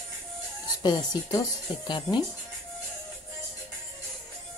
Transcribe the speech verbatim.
los pedacitos de carne.